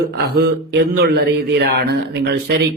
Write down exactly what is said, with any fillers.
അഹ് എന്നുള്ള രീതിയിലാണ് നിങ്ങൾ ശരിക്കും